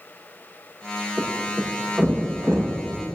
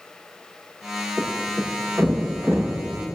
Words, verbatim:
(no speech)